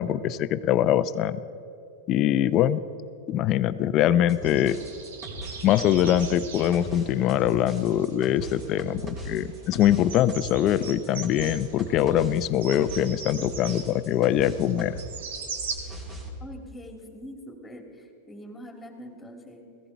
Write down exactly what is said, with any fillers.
porque sé que trabaja bastante. Y bueno, imagínate, realmente más adelante podemos continuar hablando de este tema porque es muy importante saberlo y también porque ahora mismo veo que me están tocando para que vaya a comer. Ok, sí, súper. Seguimos hablando entonces.